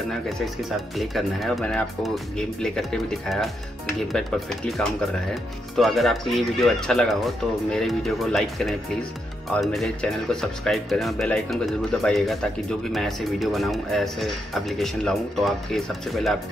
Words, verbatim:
करना है, कैसे इसके साथ प्ले करना है। और मैंने आपको गेम प्ले करके भी दिखाया, तो गेम पैड परफेक्टली काम कर रहा है। तो अगर आपको ये वीडियो अच्छा लगा हो तो मेरे वीडियो को लाइक करें प्लीज़, और मेरे चैनल को सब्सक्राइब करें और बेल आइकन को ज़रूर दबाइएगा, ताकि जो भी मैं ऐसे वीडियो बनाऊँ, ऐसे एप्लीकेशन लाऊँ, तो आपके सबसे पहले आप